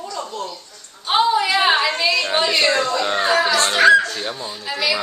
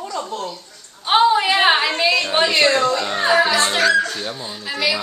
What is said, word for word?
Oh yeah, I made one. You.